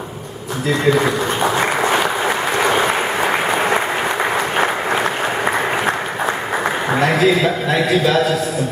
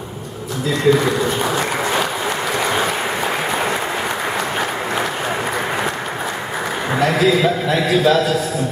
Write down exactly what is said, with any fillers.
जी फिर ninety, ninety batches